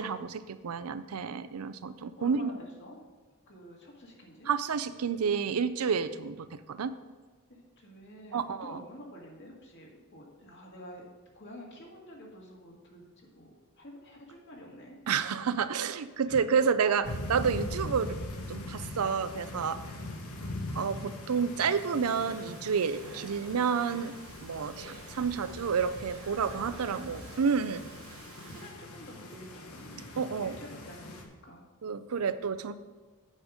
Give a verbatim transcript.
다 오색계 고양이한테 이래서 좀 고민. 그 합사시킨 지? 합사시킨 지 일주일 정도 됐거든. 일주일? 어, 어. 얼마 걸린대? 혹시 뭐, 아, 내가 고양이 키워본 적이 없어서 도대체 뭐 할, 해줄 말이 없네. 그치. 그래서 내가 나도 유튜브를 좀 봤어. 그래서 어, 보통 짧으면 이 주일, 길면 뭐 삼, 사 주 이렇게 보라고 하더라고. 음. 어, 어. 그, 그래 또 전,